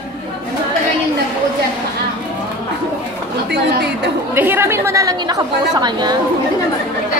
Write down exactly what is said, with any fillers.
Ito lang yung nabuo dyan, paa. Unti-unti daw. Hiramin mo na lang yung nakabuo sa kanya.